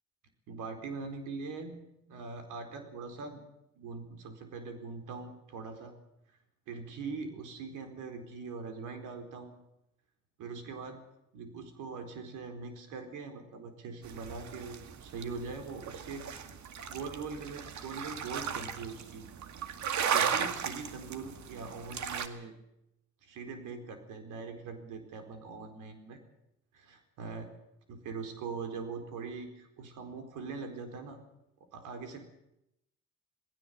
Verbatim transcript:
बाटी बनाने के लिए अ, आटा थोड़ा सा गूंद सबसे पहले गूंदता हूँ थोड़ा सा। फिर घी, उसी के अंदर घी और अजवाइन डालता हूँ। फिर उसके बाद उसको अच्छे से मिक्स करके, मतलब अच्छे से बना के सही हो जाए वो, उसके गोल गोल करके गोल गोल बॉल्स बनती है उसकी, जो कि सीधी तंदूर या ओवन में सीधे बेक करते हैं, डायरेक्ट रख देते हैं अपन ओवन में इनमें। अ, तो फिर उसको जब वो थोड़ी उसका मुंह खुलने लग जाता है ना, आ- आगे से